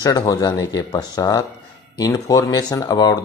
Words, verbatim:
हो जाने के पश्चात इन्फॉर्मेशन अबाउट